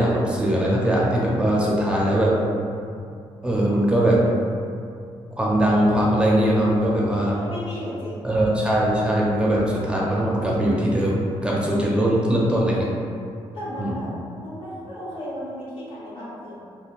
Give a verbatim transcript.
แบบสื่ออะไรสักอย่างที่แบบว่าสุดท้ายแล้วแบบเออมันก็แบบความดังความอะไรเงี้ยเนาะมันก็แบบว่าเออใช่ใช่มันก็แบบสุดท้ายมันวนกลับมาอยู่ที่เดิมกลับสู่จุดเริ่มเริ่มต้นอะไรเงี้ยอืมแต่มันแบบมันไม่ค่อยโอเคมันมีวิธีการในบ้างไหมพี่